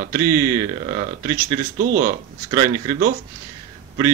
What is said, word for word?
три-четыре стула с крайних рядов